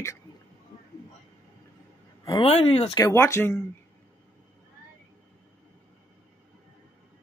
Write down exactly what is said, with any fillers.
Alrighty, let's get watching.